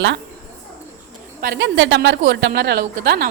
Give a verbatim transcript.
பாருங்கள், இந்த டம்ளருக்கு ஒரு டம்ளர் அளவுக்கு தான் நான்